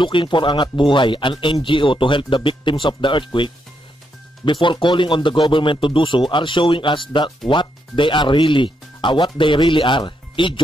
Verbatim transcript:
looking for Angat Buhay, an N G O to help the victims of the earthquake, before calling on the government to do so, are showing us that what they are really, uh, what they really are, idiots.